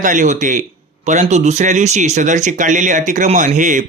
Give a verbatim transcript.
आले होते, परंतु दुसऱ्या दिवशी सदरचे काढलेले अतिक्रमण हे